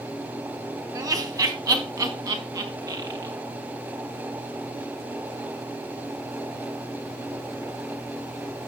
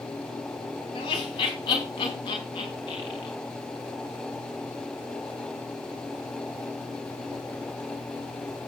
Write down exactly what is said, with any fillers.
(no speech)